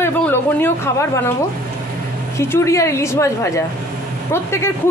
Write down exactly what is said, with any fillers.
এবং লোভনীয় খাবার বানাবো, খিচুড়ি আর ইলিশ মাছ ভাজা। প্রত্যেকের খুব